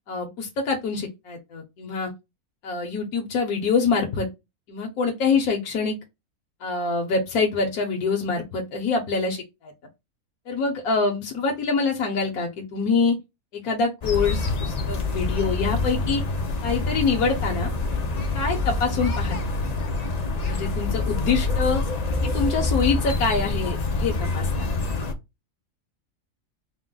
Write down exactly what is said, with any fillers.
अ, पुस्तकातून शिकता येतं किंवा अ, YouTubeच्या व्हिडिओजमार्फत किंवा कोणत्याही शैक्षणिक अ, वेबसाईटवरच्या व्हिडिओजमार्फतही आपल्याला शिकता येतं. तर मग अ, सुरुवातीला मला सांगाल का, की तुम्ही एखादा कोर्स, पुस्तक, व्हिडिओ यापैकी काहीतरी निवडताना काय तपासून पाहता? म्हणजे तुमचं उद्दिष्ट की तुमच्या सोयीचं काय आहे हे तपासता?